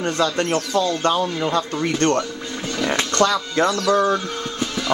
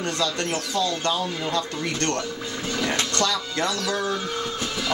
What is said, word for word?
is that then you'll fall down and you'll have to redo it. And clap, get on the bird.